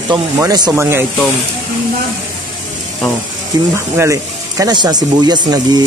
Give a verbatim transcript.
Itom, mo na suman nga itom. Oh, kimbap ngali. Kana siya sibuyas nga gi